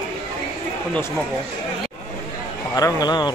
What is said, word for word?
கொஞ்சம் சும்மா போவோம். பறவைங்கெல்லாம்